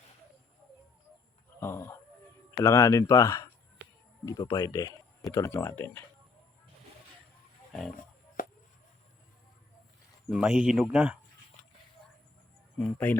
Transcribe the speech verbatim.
Oh. Alanganin pa. Hindi pa pwede. Ito lang natin. Ayan. Mahihinog na. Hmm, pahinog.